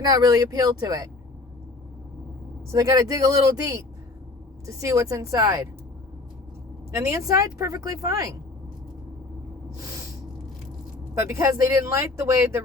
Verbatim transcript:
not really appeal to it. So they got to dig a little deep to see what's inside. And the inside's perfectly fine. But because they didn't like the way the